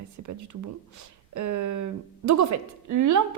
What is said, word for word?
c'est pas du tout bon. Euh, donc en fait, l'important